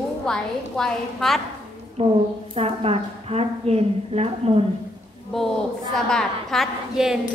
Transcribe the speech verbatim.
ไหวไกวพัดโบกสะบัดพัดเย็นละมุนโบกสะบัดพัดเย็น